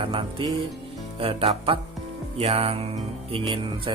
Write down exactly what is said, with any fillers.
nanti eh, dapat yang ingin saya